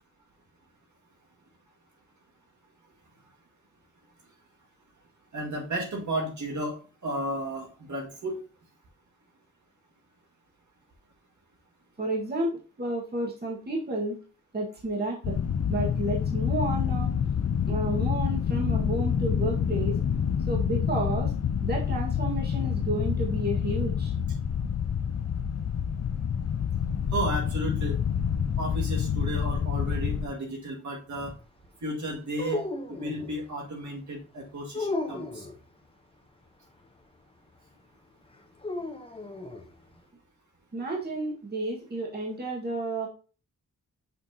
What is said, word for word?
And the best part, zero uh, blood food. For example, for some people, that's miracle. But let's move on, uh, uh, move on from a home to workplace. So because that transformation is going to be a huge. Oh, absolutely. Offices today are already uh, digital, but the future they will be automated ecosystems. Imagine this: you enter the